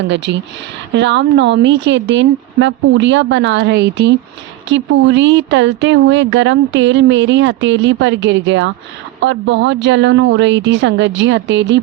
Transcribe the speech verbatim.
संगत जी, रामनवमी के दिन मैं पूरियाँ बना रही थी कि पूरी तलते हुए गरम तेल मेरी हथेली पर गिर गया और बहुत जलन हो रही थी संगत जी। हथेली